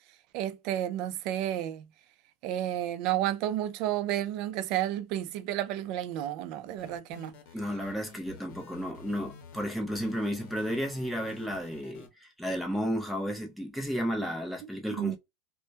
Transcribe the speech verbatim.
Este, no sé, eh, no aguanto mucho ver, aunque sea el principio de la película, y no, no, de verdad que no. No, la verdad es que yo tampoco, no, no. Por ejemplo, siempre me dicen, pero deberías ir a ver la de la de la monja o ese tipo, ¿qué se llama la, las películas?